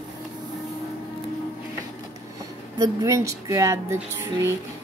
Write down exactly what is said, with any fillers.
The Grinch grabbed the tree